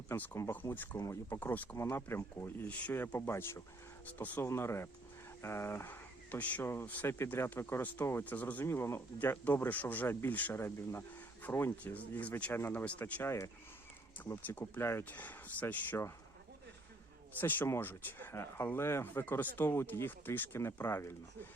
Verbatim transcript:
Куп'янському, Бахмутському і Покровському напрямку. І що я побачив стосовно РЕП. То, що все підряд використовується, зрозуміло, ну, добре, що вже більше ребів на фронті, їх, звичайно, не вистачає. Хлопці купляють все, що, все, що можуть, але використовують їх трішки неправильно.